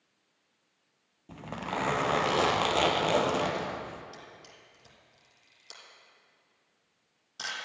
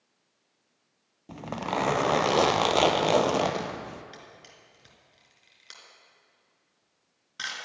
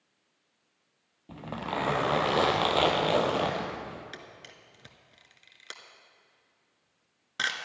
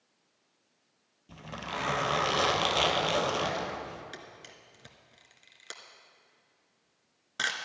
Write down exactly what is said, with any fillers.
(no speech)